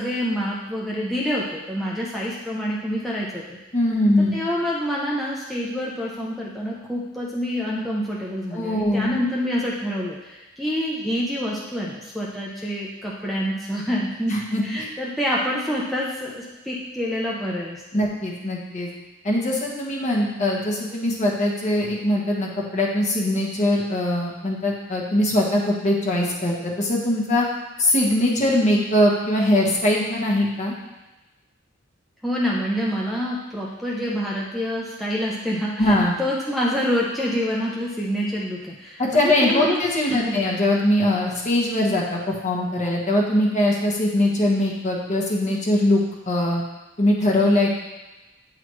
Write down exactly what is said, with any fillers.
सगळे माप वगैरे दिले होते, तर माझ्या साईजप्रमाणे तुम्ही करायचं होतं. हं, हं, तर हं. तेव्हा मग मला ना स्टेजवर परफॉर्म करताना खूपच मी अनकम्फर्टेबल झाले आणि ओह! त्यानंतर मी असं ठरवलं, की ही जी वस्तू आहे ना स्वतःचे कपड्यांचं तर ते आपण स्वतःच पिक केलेलं बरं असतं. नक्कीच, नक्कीच. आणि जसं तुम्ही म्हण अ, जसं तुम्ही स्वतःचे एक म्हणतात ना, कपड्यातून सिग्नेचर अ, म्हणतात अ, तुम्ही स्वतः कपडे चॉईस करता. तसं तुमचा सिग्नेचर मेकअप किंवा हेअरस्टाईल पण आहे का? हो ना, म्हणजे मला प्रॉपर जे भारतीय स्टाईल असते ना, हां. तोच माझा रोजच्या जीवनातला सिग्नेचर लूक आहे. अच्छा म्हणजे नाही, ते मला रोजच्या जीवनात नाही. जेव्हा तुम्ही अ, स्टेजवर जाता परफॉर्म करायला, तेव्हा तुम्ही काय असा सिग्नेचर मेकअप किंवा सिग्नेचर लूक अ, तुम्ही ठरवलंय?